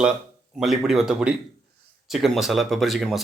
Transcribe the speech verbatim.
மல்லிப்பொடி, வத்தப்பொடி, chicken masala, pepper chicken masala.